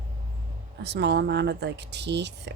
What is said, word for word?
a small amount of like teeth